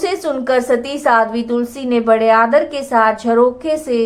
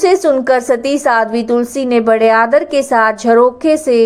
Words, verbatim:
से सुनकर सती साध्वी तुलसी ने बड़े आदर के साथ झरोखे से